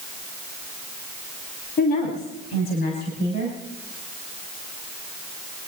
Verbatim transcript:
Who knows? Answered Master Peter.